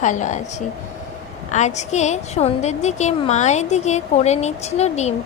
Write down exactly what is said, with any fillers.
ভালো আছি। আজকে সন্ধ্যের দিকে মা এদিকে করে নিচ্ছিল ডিম